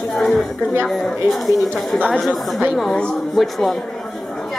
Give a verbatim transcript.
Yeah. Et puis une carte qui va. Ah, justement. Which one?